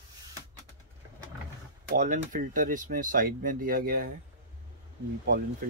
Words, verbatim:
pollen filter इसमें side में दिया गया है, पॉलन फिल्टर